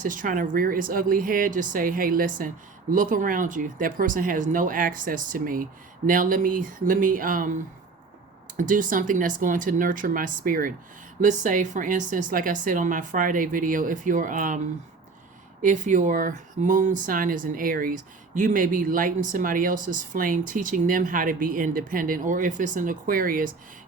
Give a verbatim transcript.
is trying to rear its ugly head, just say, hey, listen, look around you. That person has no access to me. Now let me let me um do something that's going to nurture my spirit. Let's say, for instance, like I said on my Friday video, if your um if your moon sign is in Aries, you may be lighting somebody else's flame, teaching them how to be independent. Or if it's an Aquarius,